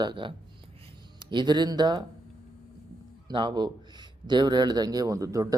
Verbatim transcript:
ಇದರಿಂದ ನಾವು ದೇವರು ಹೇಳ್ದಂಗೆ ಒಂದು ದೊಡ್ಡ